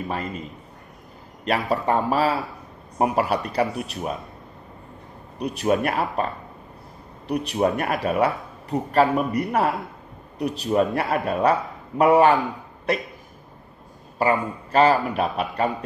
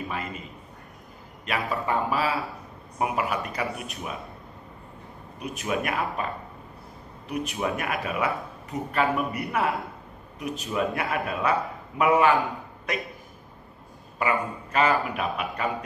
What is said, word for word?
lima ini. Yang pertama, memperhatikan tujuan. Tujuannya apa? Tujuannya adalah bukan membina, tujuannya adalah melantik pramuka mendapatkan